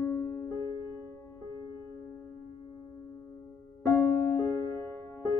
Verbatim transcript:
(no speech)